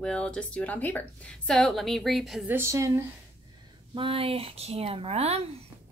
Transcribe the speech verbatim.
we'll just do it on paper. So let me reposition my camera.